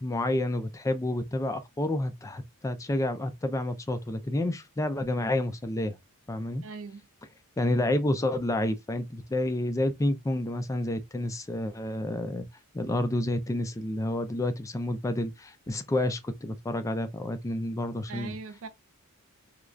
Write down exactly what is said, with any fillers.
معين وبتحبه وبتتابع اخباره هت... هت... هتشجع هتتابع ماتشاته، لكن هي مش لعبه جماعيه مسليه، فاهماني؟ ايوه. يعني لعيب قصاد لعيب، فانت بتلاقي زي البينج بونج مثلا، زي التنس آه، الارضي، وزي التنس اللي هو دلوقتي بيسموه البادل، السكواش كنت بتفرج عليها في اوقات من برضه عشان ايوه